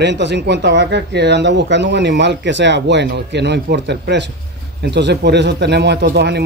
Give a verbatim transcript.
treinta, cincuenta vacas que anda buscando un animal que sea bueno, que no importe el precio. Entonces por eso tenemos estos dos animales.